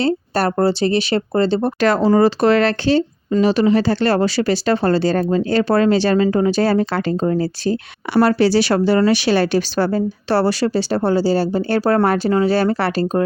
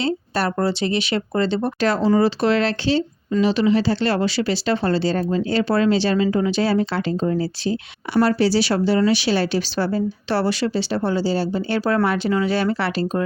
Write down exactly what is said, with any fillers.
তারপর হচ্ছে গিয়ে শেপ করে দেবো। এটা অনুরোধ করে রাখি, নতুন হয়ে থাকলে অবশ্যই পেজটা ফলো দিয়ে রাখবেন। এরপরে মেজারমেন্ট অনুযায়ী আমি কাটিং করে নিচ্ছি। আমার পেজে সব ধরনের সেলাই টিপস পাবেন, তো অবশ্যই পেজটা ফলো দিয়ে রাখবেন। এরপরে মার্জিন অনুযায়ী আমি কাটিং করে